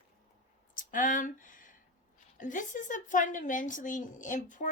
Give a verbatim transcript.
Um, this is a fundamentally important